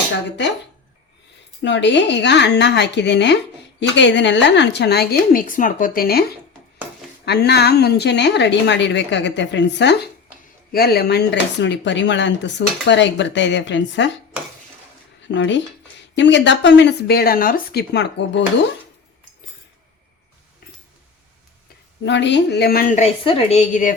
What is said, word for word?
ಬೇಕಾಗುತ್ತೆ ನೋಡಿ. ಈಗ ಅನ್ನ ಹಾಕಿದ್ದೀನಿ. ಈಗ ಇದನ್ನೆಲ್ಲ ನಾನು ಚೆನ್ನಾಗಿ ಮಿಕ್ಸ್ ಮಾಡ್ಕೋತೀನಿ. ಅನ್ನ ಮುಂಚೆನೇ ರೆಡಿ ಮಾಡಿಡಬೇಕಾಗುತ್ತೆ ಫ್ರೆಂಡ್ಸ. ಈಗ ಲೆಮನ್ ರೈಸ್ ನೋಡಿ, ಪರಿಮಳ ಅಂತೂ ಸೂಪರಾಗಿ ಬರ್ತಾಯಿದೆ ಫ್ರೆಂಡ್ಸ. ನೋಡಿ, ನಿಮಗೆ ದಪ್ಪ ಮೆಣಸು ಬೇಡ ಅನ್ನೋರು ಸ್ಕಿಪ್ ಮಾಡ್ಕೋಬೋದು. ನೋಡಿ, ಲೆಮನ್ ರೈಸ್ ರೆಡಿಯಾಗಿದೆ